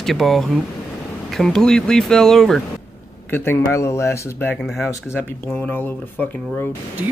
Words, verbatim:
basketball hoop completely fell over. Good thing my little ass is back in the house, because I'd be blowing all over the fucking road. Do you